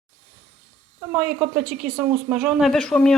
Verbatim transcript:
To moje kotleciki są usmażone. Wyszło mi